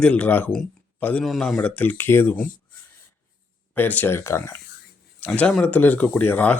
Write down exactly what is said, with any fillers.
இதில் ராகுவும் பதினொன்றாம் இடத்தில் கேதுவும் பயிற்சியாக இருக்காங்க. அஞ்சாம் இடத்தில் இருக்கக்கூடிய ராகு